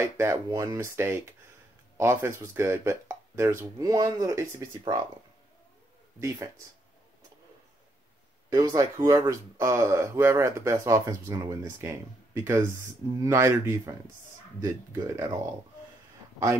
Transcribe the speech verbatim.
that one mistake. Offense was good, but there's one little itsy-bitsy problem. Defense. It was like whoever's uh, whoever had the best offense was going to win this game, because neither defense did good at all. I